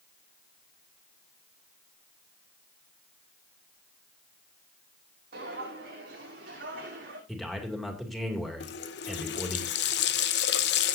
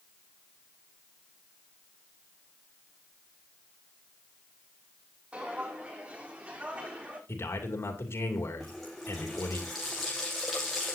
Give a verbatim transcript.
He died in the month of January, and before the